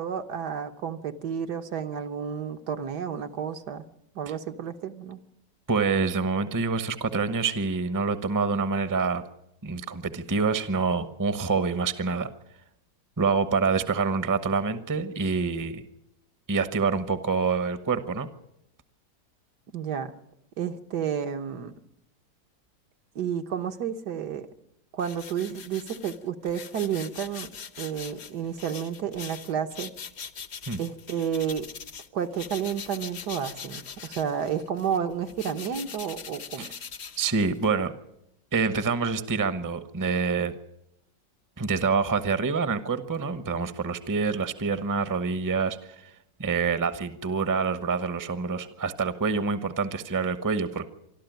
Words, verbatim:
a competir, o sea, en algún torneo, una cosa, o algo así por el estilo, ¿no? Pues de momento llevo estos cuatro años y no lo he tomado de una manera mm, competitiva, sino un hobby más que nada. Lo hago para despejar un rato la mente y, y activar un poco el cuerpo, ¿no? Ya. Este, mm, y cómo se dice, cuando tú di- dices que ustedes calientan eh, inicialmente en la clase, Mm. este, ¿cuál- ¿qué calentamiento hacen? O sea, ¿es como un estiramiento o cómo? Sí, bueno, eh, empezamos estirando de, desde abajo hacia arriba en el cuerpo, ¿no? Empezamos por los pies, las piernas, rodillas, eh, la cintura, los brazos, los hombros, hasta el cuello. Muy importante estirar el cuello